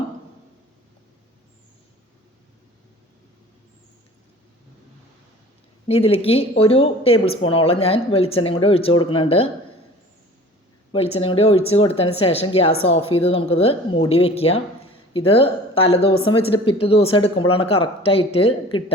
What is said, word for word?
ഇനി ഇതിലേക്ക് ഒരു ടേബിൾ സ്പൂണോളം ഞാൻ വെളിച്ചെണ്ണയും കൂടി ഒഴിച്ച് കൊടുക്കുന്നുണ്ട്. വെളിച്ചെണ്ണയും കൂടി ഒഴിച്ച് കൊടുത്തതിന് ശേഷം ഗ്യാസ് ഓഫ് ചെയ്ത് നമുക്കത് മൂടി വയ്ക്കുക. ഇത് തലേദിവസം വെച്ചിട്ട് പിറ്റേ ദിവസം എടുക്കുമ്പോഴാണ് കറക്റ്റായിട്ട് കിട്ടുക.